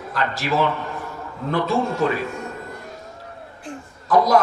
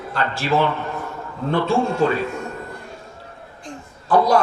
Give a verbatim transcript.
আর জীবন নতুন করে আল্লাহ